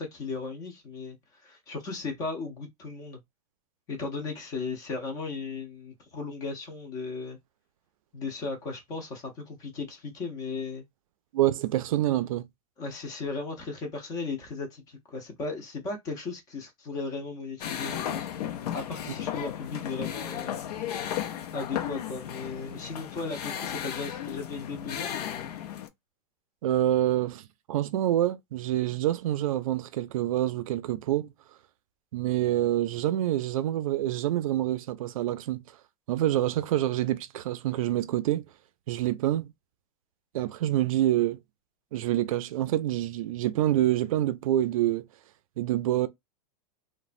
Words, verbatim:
ça qui les rend uniques, mais surtout, c'est pas au goût de tout le monde. Étant donné que c'est c'est vraiment une prolongation de, de ce à quoi je pense, enfin, c'est un peu compliqué à expliquer, mais Ouais, c'est personnel un peu. ouais, c'est c'est vraiment très très personnel et très atypique, quoi. C'est pas, c'est pas quelque chose que je pourrais vraiment monétiser, à part si je trouve un public vraiment euh, adéquat, quoi. Mais sinon, toi, la poterie, ça t'a déjà, déjà fait une ou... Euh, franchement, ouais, j'ai j'ai déjà songé à vendre quelques vases ou quelques pots, mais euh, j'ai jamais, j'ai jamais, vra- j'ai jamais vraiment réussi à passer à l'action. En fait, genre à chaque fois, genre j'ai des petites créations que je mets de côté, je les peins, et après je me dis, euh, je vais les cacher. En fait, j- j'ai plein de, j'ai plein de pots et de, et de bols